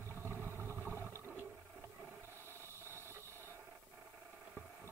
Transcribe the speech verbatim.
(no speech)